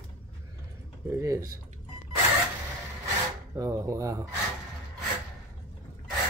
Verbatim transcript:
Here it is. Oh, wow.